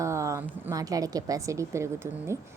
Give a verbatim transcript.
మాట్లాడే కెపాసిటీ పెరుగుతుంది.